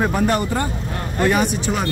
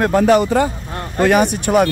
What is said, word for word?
में बंदा उतरा तो यहाँ से छलांग